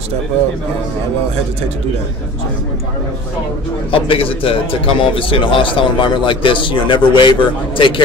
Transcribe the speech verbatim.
Step up, uh, I won't hesitate to do that. So. How big is it to, to come obviously in a hostile environment like this, you know, never waver, take care